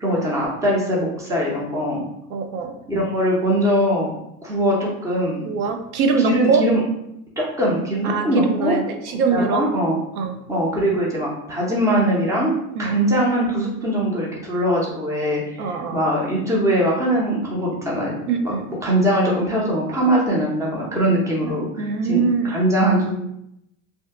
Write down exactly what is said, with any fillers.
그런 거 있잖아. 앞다리살, 목살 이런 거. 어, 어. 이런 거를 먼저 구워 조금. 구워? 기름, 기름 넣고? 기름 조금 기름 아, 조금 기름 넣고, 넣어야 돼? 식용유로? 어, 어. 어, 그리고 이제 막 다진 마늘이랑 음. 간장 한 두 스푼 정도 이렇게 둘러가지고 왜 어. 막 유튜브에 막 하는 방법 있잖아. 음. 막 뭐 간장을 조금 펴서 파마스에 넣는다거나 그런 느낌으로 음. 지금 간장 한 두